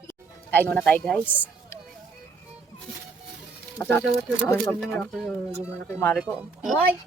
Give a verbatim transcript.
Kain muna tayo, guys. Mari ko. Hoy!